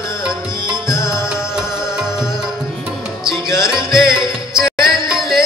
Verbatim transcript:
जिगर दे चैन ले